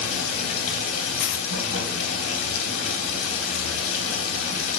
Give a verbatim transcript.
(no speech)